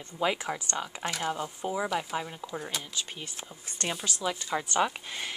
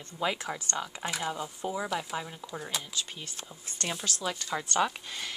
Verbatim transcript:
With white cardstock, I have a four by five and a quarter inch piece of Stampers Select cardstock,